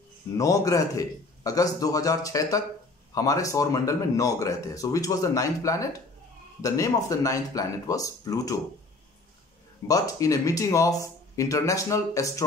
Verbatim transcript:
नौ ग्रह थे अगस्त दो हज़ार छह तक हमारे सौर मंडल में नौ ग्रह थे। सो which was the ninth planet? The name of the ninth planet was Pluto. But in a meeting of international astro